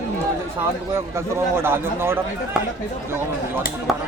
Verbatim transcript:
शाम को कल सुबह डाल दूंगा ऑर्डर जो